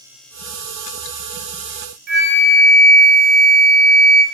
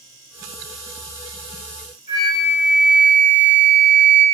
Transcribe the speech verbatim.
(no speech)